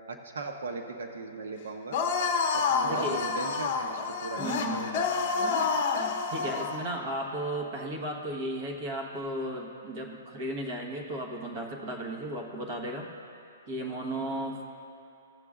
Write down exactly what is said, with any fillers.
अच्छा क्वालिटी का चीज मैं ले पाऊंगा। देखिए टेंशन है मुझको पूरा। ठीक है, इसमें ना आप पहली बात तो यही है कि आप जब खरीदने जाएंगे तो आप दुकानदार से पता कर लीजिए, वो आपको बता देगा कि ये मोनो